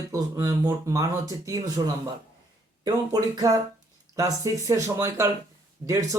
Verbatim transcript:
মোট মান হচ্ছে তিনশো নাম্বার এবং পরীক্ষা ক্লাস সিক্সের সময়কাল দেড়শো